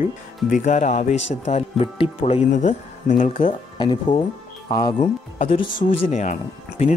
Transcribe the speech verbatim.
വികാര ആവേശത്താൽ വെട്ടിപ്പൊളയുന്നത് നിങ്ങൾക്ക് അനുഭവം ആകും. അതൊരു സൂചനയാണ്. പിന്നീട്